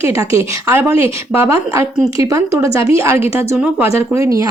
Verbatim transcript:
কে ডাকে আর বলে, বাবা আর কৃপান তোরা যাবি আর গীতার জন্য বাজার করে নিয়ে